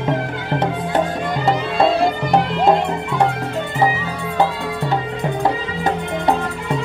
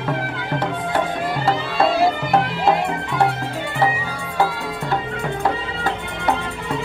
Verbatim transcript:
(no speech)